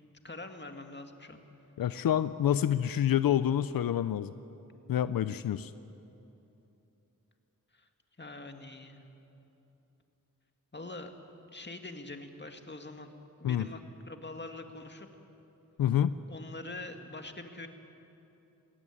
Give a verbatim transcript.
Karar mı vermem lazım şu an? Ya şu an nasıl bir düşüncede olduğunu söylemen lazım. Ne yapmayı düşünüyorsun? Yani valla şey deneyeceğim ilk başta o zaman. Hı. Benim akrabalarla konuşup Hı hı. onları başka bir köy